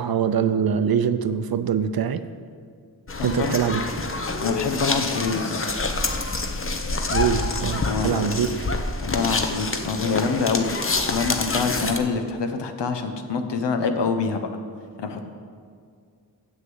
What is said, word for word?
هو ده ال- الايجنت المفضل بتاعي. انت بتلعب انا بحب العب ايه؟ بلعب دي. بلعب هي جامدة أوي، كمان حتى الألعاب اللي بتحدفها تحتها عشان تتنط دي أنا لعيب أوي بيها بقى. أنا بحب